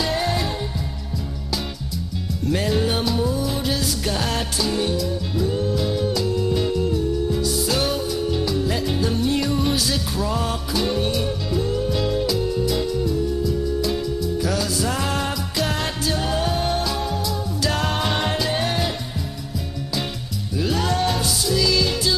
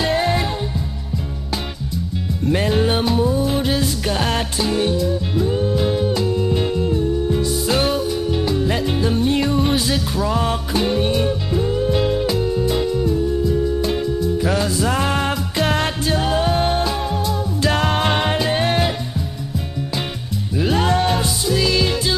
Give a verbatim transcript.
said, mellow mood has got to me. So let the music rock me, 'cause I've got to love, darling, love, sweet